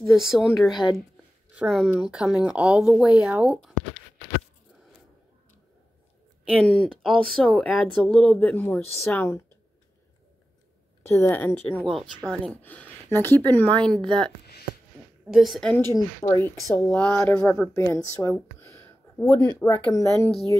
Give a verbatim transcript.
the cylinder head from coming all the way out. And also adds a little bit more sound to the engine while it's running. Now keep in mind that this engine breaks a lot of rubber bands, so I wouldn't recommend using